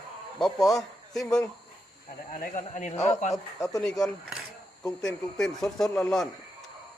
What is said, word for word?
บ๊อบปอซิมเบิ้งอันไหนก่อนอันนี้เอาเอาตัวนี้ก่อนกุ้งเต้นกุ้งเต้นสดๆร้อน